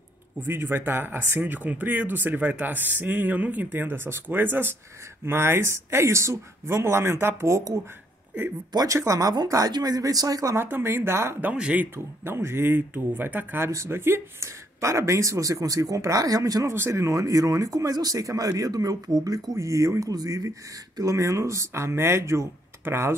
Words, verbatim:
o vídeo vai estar assim de comprido, se ele vai estar assim, eu nunca entendo essas coisas, mas é isso, vamos lamentar pouco, pode reclamar à vontade, mas em vez de só reclamar também dá, dá um jeito, dá um jeito, vai estar caro isso daqui, parabéns se você conseguir comprar, realmente eu não vou ser irônico, mas eu sei que a maioria do meu público, e eu inclusive, pelo menos a médio prazo,